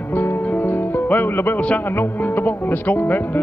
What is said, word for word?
Well, well, shine on the one that's gonna